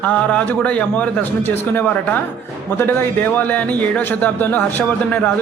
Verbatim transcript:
ఆ రాజు కూడా ఈ అమ్మవారి దర్శనం చేసుకునేవారట. మొదటగా ఈ దేవాలయాన్ని ఏడవ శతాబ్దంలో హర్షవర్ధన్ అనే రాజు